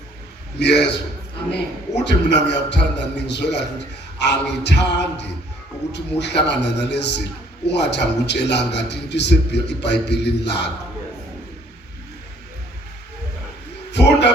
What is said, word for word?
Niyezwa? Amen. Uthi mina ngiyakuthanda ngizwe kahle ukuthi angithandi ukuthi umuhlangana nalezi ungathanga utshela ngathi into iseBhayibhelini lakho. Funda